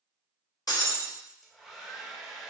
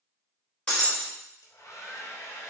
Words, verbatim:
(no speech)